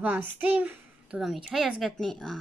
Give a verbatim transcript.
Van Steam, tudom így helyezgetni,